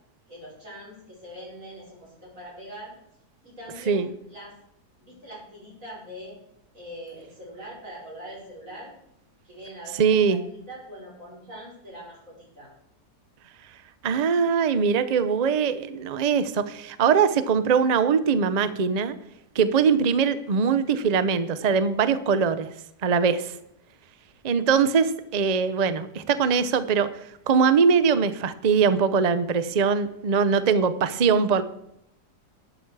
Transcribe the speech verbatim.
que los charms que se venden, esos cositos para pegar, y también sí. las, ¿viste las tiritas de eh, el celular, para colgar el celular? Que vienen a veces sí. con tiritas, bueno, con charms de la mascotita. Ay, mira qué bueno eso. Ahora se compró una última máquina que puede imprimir multifilamento, o sea, de varios colores a la vez. Entonces, eh, bueno, está con eso, pero como a mí medio me fastidia un poco la impresión, no, no tengo pasión por